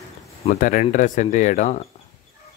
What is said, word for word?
மொத்தம் ரெண்டரை சென்ட் இடம்.